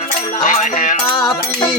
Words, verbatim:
পাপি